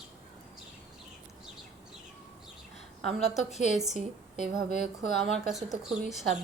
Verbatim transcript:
আমরা তো খেয়েছি এভাবে, আমার কাছে তো খুবই স্বাদ